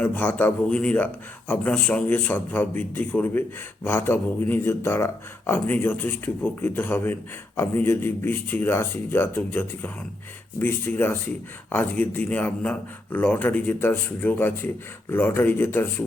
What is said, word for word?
আর ভাতা ভগিনীরা আপনার সঙ্গে সদ্ভাব বৃদ্ধি করবে। ভাতা ভগিনীদের দ্বারা আপনি যথেষ্ট উপকৃত হবেন। আপনি যদি বৃশ্চিক রাশির জাতক জাতিকা হন, বৃশ্চিক রাশি আজকের দিনে আপনার লটারি জেতার সুযোগ আছে। লটারি জেতার